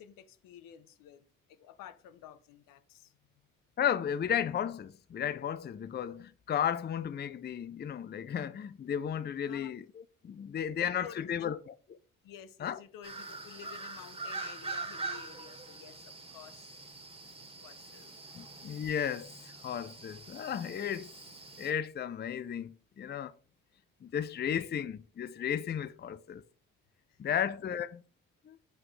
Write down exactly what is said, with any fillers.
experience with, like, apart from dogs and cats? Oh, we we ride horses. We ride horses because cars won't make the, you know, like they won't Ah, really, they, they are you not told me. suitable. Yes, Huh? yes, you told me that you live in a mountain area, hilly area. So yes, of course, horses. Yes, horses. Ah, it's it's amazing, you know. Just racing, just racing with horses. That's uh,